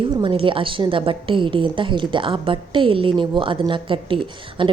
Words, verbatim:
ದೇವ್ರ ಮನೇಲಿ ಅರಿಶಿಣದ ಬಟ್ಟೆ ಇಡಿ ಅಂತ ಹೇಳಿದ್ದೆ. ಆ ಬಟ್ಟೆಯಲ್ಲಿ ನೀವು ಅದನ್ನು ಕಟ್ಟಿ ಅಂದರೆ